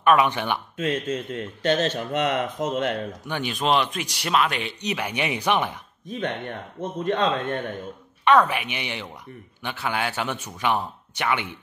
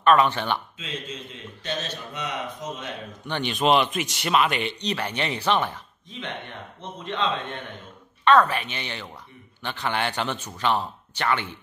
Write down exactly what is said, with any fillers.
二郎神了。对对对，代代相传好多代人了。那你说最起码得一百年以上了呀？一百年，我估计二百年得有。二百年也有了。嗯，那看来咱们祖上家里